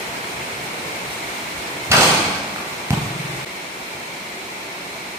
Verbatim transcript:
(no speech)